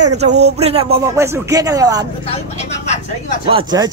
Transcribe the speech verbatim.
Kecubri nek momok kowe sugih kan ya, Wan. Tapi emang wajah iki wajah.